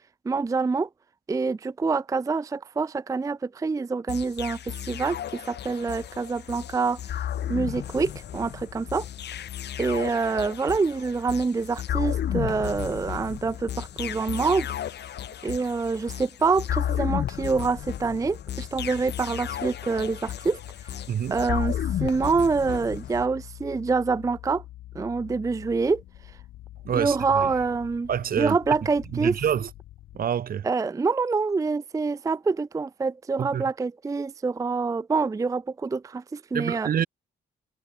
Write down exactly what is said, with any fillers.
mondialement. Et du coup, à Casa, à chaque fois, chaque année à peu près, ils organisent un festival qui s'appelle euh, Casablanca Music Week ou un truc comme ça. Et euh, voilà, ils ramènent des artistes euh, un- d'un peu partout dans le monde. Et euh, je sais pas précisément qui y aura cette année. Je t'enverrai par la suite euh, les artistes. Mhm. Euh, sinon, euh, il y a aussi Jazzablanca en début juillet. Il y Ouais, c'est aura, euh, ouais, il y c'est- aura Black Eyed du Peas. jazz. Ah, ok. Euh, non, non, non, mais c'est c'est un peu de tout en fait. Il y aura Ok. Black Eyed Peas, il y aura... Bon, il y aura beaucoup d'autres artistes, Les, mais... Bla- euh, les,